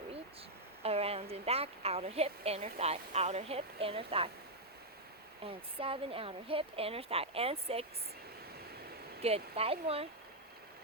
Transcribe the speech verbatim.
Reach around and back, outer hip, inner thigh, outer hip, inner thigh. And seven, outer hip, inner thigh. And six. Good. Five more.